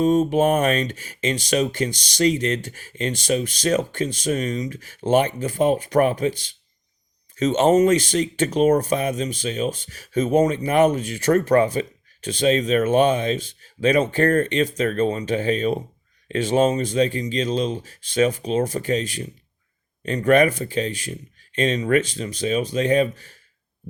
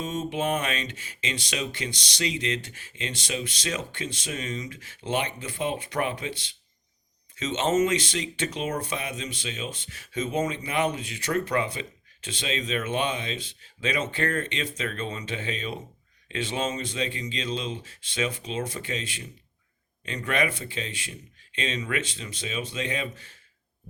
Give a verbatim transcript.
blind and so conceited and so self-consumed like the false prophets, who only seek to glorify themselves, who won't acknowledge a true prophet to save their lives. They don't care if they're going to hell, as long as they can get a little self-glorification and gratification and enrich themselves. They have